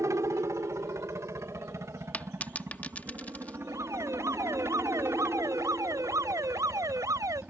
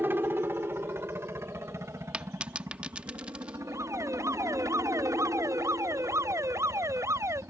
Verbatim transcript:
(no speech)